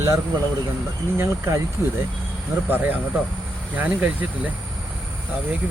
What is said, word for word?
എല്ലാവർക്കും വിളവെടുക്കുന്നുണ്ട്. ഇനി ഞങ്ങൾ കഴിക്കും. ഇതേ നിങ്ങൾ പറയാം കേട്ടോ. ഞാനും കഴിച്ചിട്ടില്ലേ. അവയ്ക്ക്